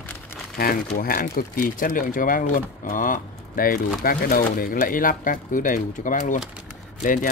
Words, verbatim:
Hàng của hãng cực kỳ chất lượng cho các bác luôn. Đó, đầy đủ các cái đầu để lẫy lắp các cứ đầy đủ cho các bác luôn. Lên cho